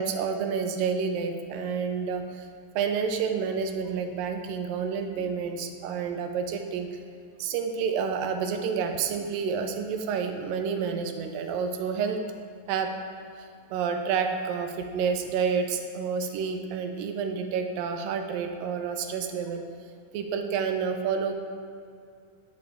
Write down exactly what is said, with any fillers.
organize daily life and uh, financial management like banking, online payments, and uh, budgeting. Simply, uh, uh, budgeting apps simply uh, simplify money management, and also health app uh, track uh, fitness, diets, uh, sleep, and even detect uh, heart rate or uh, stress level. People can uh, follow